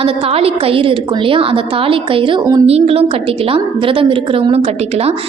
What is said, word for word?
அந்த தாலி கயிறு இருக்கும் இல்லையா, அந்த தாலி கயிறு நீங்களும் கட்டிக்கலாம், விரதம் இருக்கிறவங்களும் கட்டிக்கலாம்.